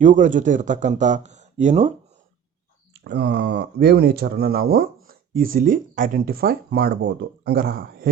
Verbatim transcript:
ಇವುಗಳ ಜೊತೆ ಇರತಕ್ಕಂಥ ಏನು ವೇವ್ ನೇಚರನ್ನು ನಾವು ಈಸಿಲಿ ಐಡೆಂಟಿಫೈ ಮಾಡ್ಬೋದು. ಹಂಗಾರೆ